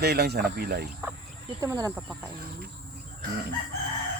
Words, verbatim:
Pilay lang siya, napilay. Dito mo na lang papakainin. Mm-hmm.